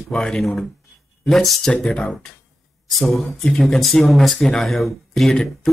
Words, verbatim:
required in Odoo. Let's check that out. So if you can see on my screen, I have created two